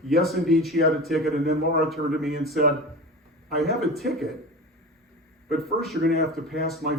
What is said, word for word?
Yes, indeed, she had a ticket. And then Laura turned to me and said, I have a ticket, but first you're going to have to pass my